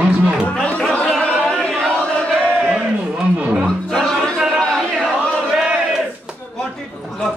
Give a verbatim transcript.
Once more. One more, one more.